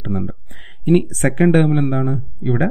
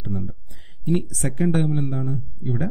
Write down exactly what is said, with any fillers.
കിട്ടുന്നുണ്ട്. ഇനി സെക്കൻഡ് ടേമിൽ എന്താണ്? ഇവിടെ